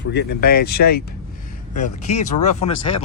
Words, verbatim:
We're getting in bad shape. Uh, the kids were rough on his head